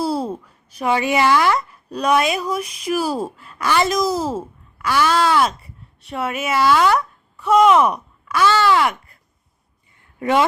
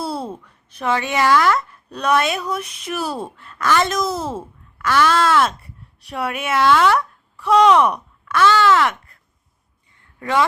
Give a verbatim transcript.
স্বরে আ লয়ে হস্যু আলু। আখ স্বরে আ খ আখ।